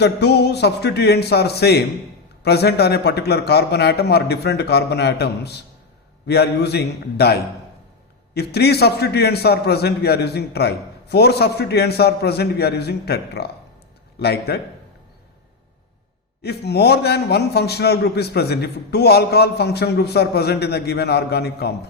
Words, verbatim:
the two substituents are same, present on a particular carbon atom or different carbon atoms, we are using di. If three substituents are present, we are using tri. Four substituents are present, we are using tetra. Like that. If more than one functional group is present, if two alcohol functional groups are present in a given organic compound,